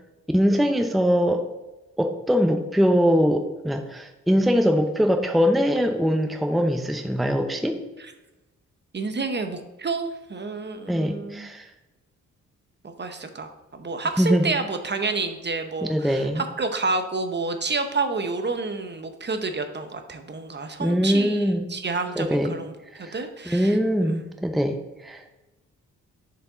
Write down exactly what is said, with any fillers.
인생에서 어떤 목표, 그러니까 인생에서 목표가 변해온 경험이 있으신가요, 혹시? 인생의 목표? 네. 음, 뭐가 있을까? 뭐 학생 때야 뭐 당연히 이제 뭐 네네. 학교 가고 뭐 취업하고 요런 목표들이었던 것 같아요. 뭔가 성취 음, 지향적인 네네. 그런 목표들? 음, 음, 네네.